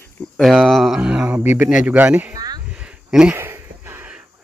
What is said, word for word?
uh, bibitnya juga nih. Ini